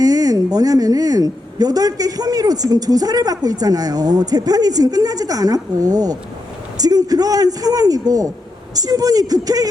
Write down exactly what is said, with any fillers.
뭐냐면은 여덟 개 혐의로 지금 조사를 받고 있잖아요. 재판이 지금 끝나지도 않았고 지금 그러한 상황이고 충분히 국회의원